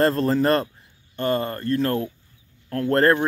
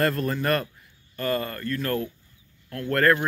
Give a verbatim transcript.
leveling up, uh, you know, on whatever